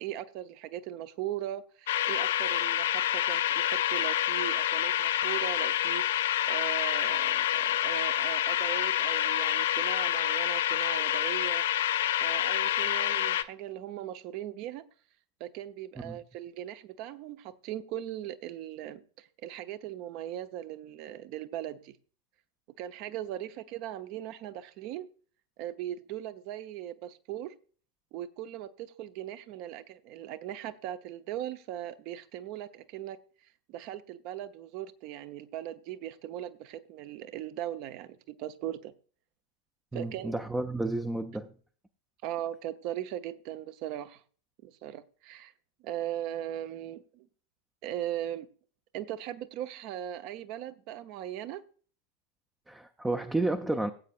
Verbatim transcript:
إيه أكتر الحاجات المشهورة، إيه أكتر اللي حتى كان بيحطّوا لو في أكلات مشهورة، لو في آآ آآ آآ أدوات أو يعني صناعة معيّنة، صناعة يدوية آآ أيًا كان يعني الحاجة اللي هم مشهورين بيها، فكان بيبقى إمم. في الجناح بتاعهم حاطّين كل ال الحاجات المميزة لل للبلد دي، وكان حاجة ظريفة كده عاملين وإحنا داخلين آآ بيدّوا لك زي باسبور، وكل ما بتدخل جناح من الأج الأجنحة بتاعة الدول، فبيختموا لك أكنّك دخلت البلد وزُرت يعني البلد دي، بيختموا لك بختم ال الدولة يعني في الباسبور ده. إمم، ده فكان حوار لذيذ موت ده. آه، كانت ظريفة جدًا بصراحة، بصراحة. آمم، آمم، أنت تحب تروح أي بلد بقى معيّنة؟ هو احكِ لي أكتر عن